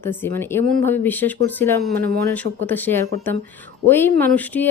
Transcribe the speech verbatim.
করতেছি, মানে এমনভাবে বিশ্বাস করছিলাম, মানে মনের সব কথা শেয়ার করতাম। ওই মানুষটি